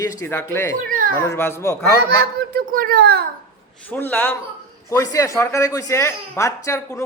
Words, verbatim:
মিষ্টি রাখলে মানুষ বাঁচবো। খাওয়া শুনলাম কইছে সরকারে কইছে বাচ্চার কোনো